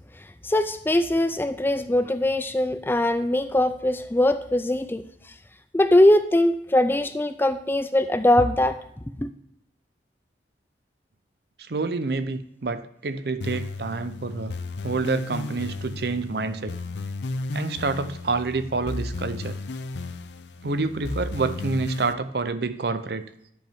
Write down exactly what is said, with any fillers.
Such spaces increase motivation and make office worth visiting. But do you think traditional companies will adopt that? Slowly, maybe, but it will take time for uh, older companies to change mindset. And startups already follow this culture. Would you prefer working in a startup or a big corporate?